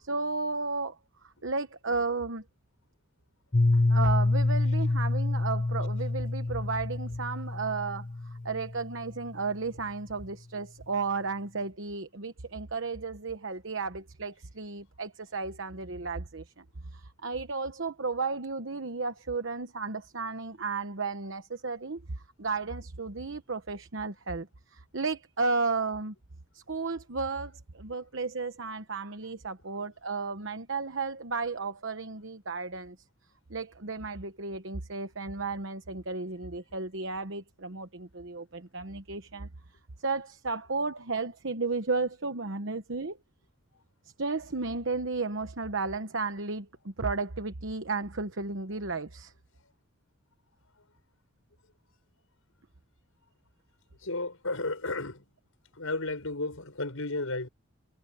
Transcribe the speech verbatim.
So like um, uh, we will be having a pro- we will be providing some uh, recognizing early signs of the stress or anxiety, which encourages the healthy habits like sleep, exercise, and the relaxation. Uh, it also provide you the reassurance, understanding, and when necessary, guidance to the professional health. Like um, schools, works, workplaces, and family support uh, mental health by offering the guidance. Like they might be creating safe environments, encouraging the healthy habits, promoting to the open communication. Such support helps individuals to manage the stress, maintain the emotional balance, and lead to productivity and fulfilling the lives. So I would like to go for conclusion right